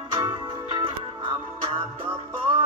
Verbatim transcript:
I'm not the boy.